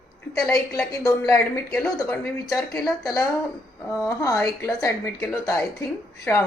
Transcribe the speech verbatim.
त्याला एकला की दोनला ॲडमिट केलं होतं, पण मी विचार केला त्याला हां एकलाच ॲडमिट केलं होतं आय थिंक श्रावण